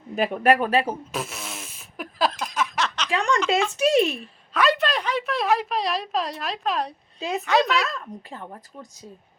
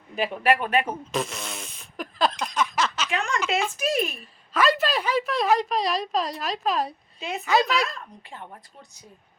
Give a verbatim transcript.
দেখো দেখো দেখো কেমন tasty. Hi fi hi fi hi fi hi fi hi fi tasty. Hi fi মুখে আওয়াজ করছে।